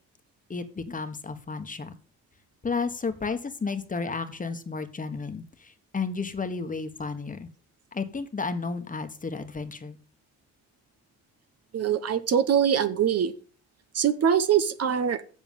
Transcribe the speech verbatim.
It becomes a fun shock. Plus, surprises makes the reactions more genuine and usually way funnier. I think the unknown adds to the adventure. Well, I totally agree. Surprises are